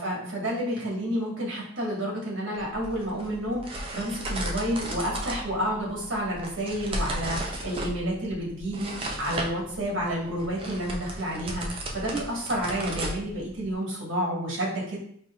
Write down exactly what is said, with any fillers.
ف فده اللي بيخلّيني ممكن حتى لدرجة إن أنا لا أول ما أقوم من النوم بامسك الموبايل وأفتح وأقعد أبُص على الرسايل وعلى الإيميلات اللي بتيجي لي، على الواتساب، على الجروبات اللي أنا داخلة عليها، فده بيأثّر عليَّ، بيعمل لي بقية اليوم صداع وشَدّة كده.